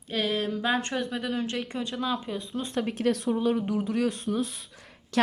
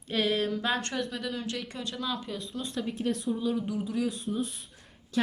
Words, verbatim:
Eee, ben çözmeden önce ilk önce ne yapıyorsunuz? Tabii ki de soruları durduruyorsunuz.